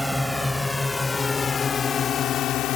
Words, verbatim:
(no speech)